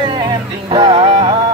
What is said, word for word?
tinggal